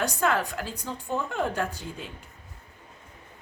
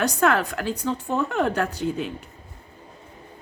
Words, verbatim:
herself, and it's not for her, that reading.